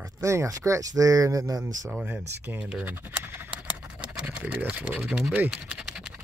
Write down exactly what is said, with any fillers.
our thing. I scratched there and it nothing, so I went ahead and scanned her, and I figured that's what it was going to be.